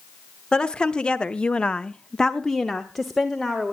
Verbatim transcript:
Let us come together, you and I. That will be enough to spend an hour with